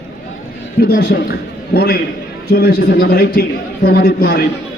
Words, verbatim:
দর্শক মনে চলে এসেছেন নাম্বার এইটিন প্রমাদিত মারিন।